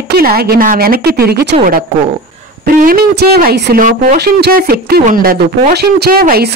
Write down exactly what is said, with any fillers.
వెనక్కి నా వెనక్కి తిరిగి చూడకు. ప్రేమించే వయసులో పోషించే శక్తి ఉండదు. పోషించే వయసు